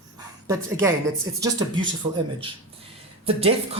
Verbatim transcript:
But again, it's, it's just a beautiful image. The death